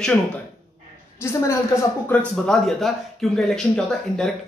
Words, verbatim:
election होता है, जिससे मैंने हल्का सा आपको क्रक्स बता दिया था कि उनका इलेक्शन क्या होता है, इनडायरेक्ट